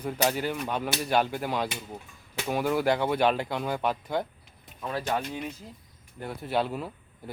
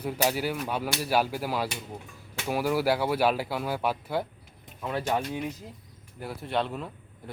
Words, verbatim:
তাজরে ভাবলাম যে জাল পেতে মাছ ধরবো, তোমাদেরকেও দেখাবো জালটা কেমনভাবে পাততে হয়। আমরা জাল নিয়ে নিয়েছি, দেখেছো জালগুলো, এটা